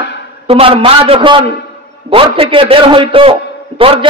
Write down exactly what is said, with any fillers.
তোমার মা যখন ঘর থেকে বের হইতো দরজা